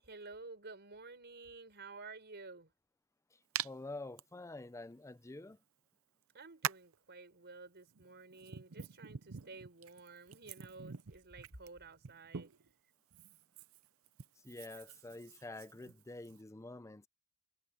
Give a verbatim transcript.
Hello, good morning. How are you? Hello, fine, and, and you? I'm doing quite well this morning. Just trying to stay warm. You know, it's, it's like cold outside. Yes, uh, it's a great day in this moment.